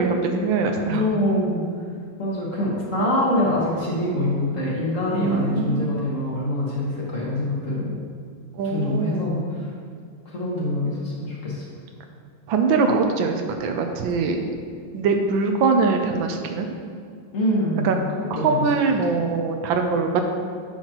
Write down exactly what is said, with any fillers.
갑자기 생각이 났어요. 어 맞아요. 그냥 나라면 아직 지리고 있는데 인간이 아닌 존재가 되면 얼마나 재밌을까 이런 생각들을 종종 해서 어. 그런 능력이 있었으면 좋겠어요. 반대로 그것도 재밌을 것 같아요. 마치 내 물건을 변화시키는? 음 약간 그것도 컴을 재밌을 것 같아요. 뭐 다른 걸로 만